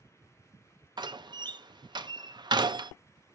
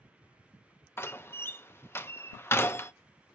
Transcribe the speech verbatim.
(no speech)